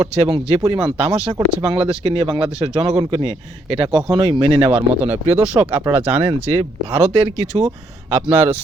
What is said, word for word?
করছে এবং যে পরিমাণ তামাশা করছে বাংলাদেশকে নিয়ে, বাংলাদেশের জনগণকে নিয়ে, এটা কখনোই মেনে নেওয়ার মতো নয়। প্রিয় দর্শক, আপনারা জানেন যে ভারতের কিছু আপনার